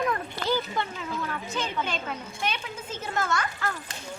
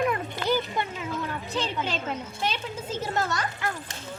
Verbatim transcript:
Play பண்ணணும். சரி play பண்ணு. ப்ளே பண்ணிட்டு சீக்கிரமா வா.